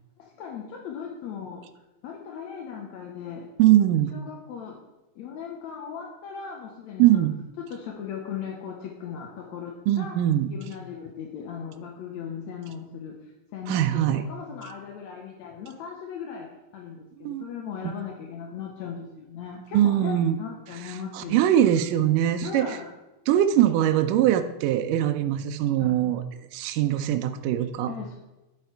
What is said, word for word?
確かにちょっとドイツも割と早い段階で、うん、小学校よねんかん終わったらもうすでにその、うん、ちょっと職業訓練校チックなところが、うんうん、ギムナジウムって言ってあの学業に専門する専門校とかもその間ぐらいみたいな、まあ、さん種類ぐらいあるんですけど、それをもう選ばなきゃいけなくなっちゃうんですよね。結構早いなって思いますけど、早いですよね。それでドイツの場合はどうやって選びます？その進路選択というか。